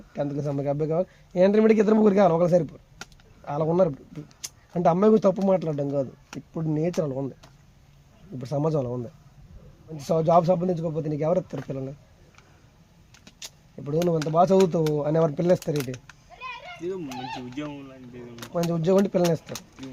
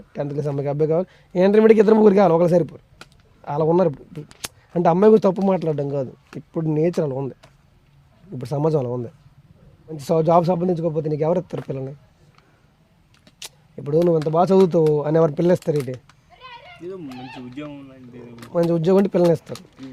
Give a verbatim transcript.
Tenth class అమ్మాయికి అబ్బాయి కావాలి, ఇంటర్మీడియట్కి ఇద్దరు ముగ్గురు కావాలి, ఒకరు సరిపోరు. అలా ఉన్నారు ఇప్పుడు. అంటే అమ్మాయి గురించి తప్పు మాట్లాడడం కాదు, ఇప్పుడు నేచర్ అలా ఉంది, ఇప్పుడు సమాజం అలా ఉంది. మంచి జాబ్ సంపాదించుకోకపోతే నీకు ఎవరు ఇస్తారు పిల్లల్ని? ఇప్పుడు నువ్వు ఎంత బాగా చదువుతావు అని ఎవరు పిల్లలు ఇస్తారు? ఏంటి మంచి ఉద్యోగం మంచి ఉద్యోగం అంటే పిల్లలు ఇస్తారు.